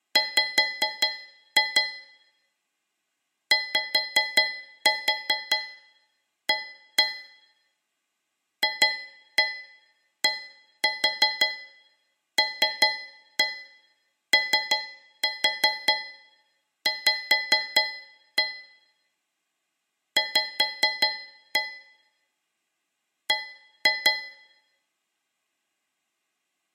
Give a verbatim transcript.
(no speech)